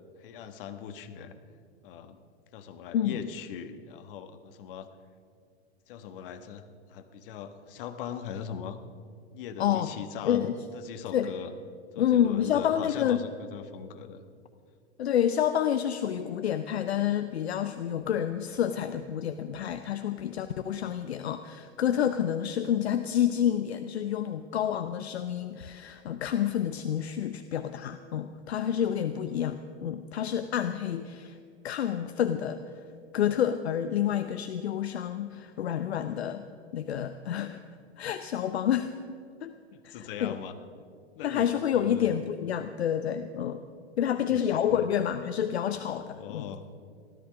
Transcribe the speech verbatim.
黑暗三部曲，呃，叫什么来？夜嗯。曲，然后什么叫什么来着？还比较肖邦还是什么夜的第七哦，呃，章这几首对，歌，周杰嗯，肖伦的好像都是邦那个跟这个风格的。对，肖邦也是属于古典派，但是比较属于有个人色彩的古典派，他说比较忧伤一点啊。哥特可能是更加激进一点，就是用那种高昂的声音，呃，亢奋的情绪去表达，嗯，他还是有点不一样，嗯，他是暗黑、亢奋的哥特，而另外一个是忧伤、软软的那个肖邦，是这样吗？那但还是会有一点不一样，对对对，嗯，因为它毕竟是摇滚乐嘛，还是比较吵的，嗯。哦。